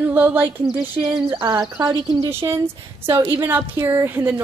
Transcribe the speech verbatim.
Low light conditions, uh, cloudy conditions. So even up here in the north